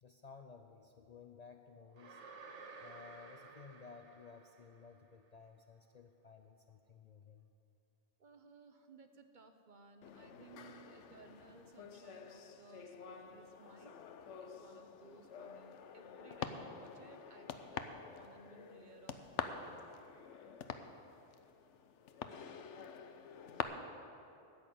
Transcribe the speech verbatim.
just sound lovely. So going back to movies, uh, what's a film that you have seen multiple times and still finding something new in? Uh, that's a tough one. I think Eternal Sunshine of the Footsteps, take Spotless one, Mind somewhat is one of close. those movies. Every time I watch it, I feel like I'm on a new layer of emotion.